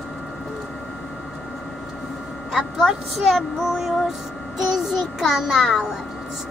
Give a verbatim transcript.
Ja potrzebuję styży kanale.